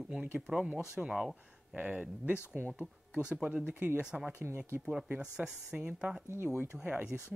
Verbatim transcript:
um link promocional, é, desconto, que você pode adquirir essa maquininha aqui por apenas sessenta e oito reais. Isso